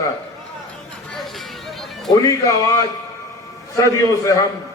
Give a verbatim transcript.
उन्हीं का आवाज सदियों से हम